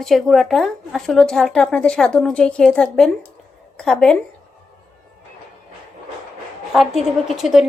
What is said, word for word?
মরিচের গুঁড়াটা আসলে ঝালটা আপনাদের স্বাদ অনুযায়ী খেয়ে থাকবেন, খাবেন। আর দিয়ে দেবো কিছু